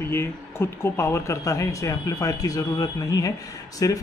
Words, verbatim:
ये खुद को पावर करता है, इसे एम्पलीफायर की ज़रूरत नहीं है, सिर्फ